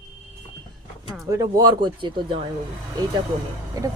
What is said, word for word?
ওইটা বর করছে তোর জামাইবাবু, এইটা কোনে এটা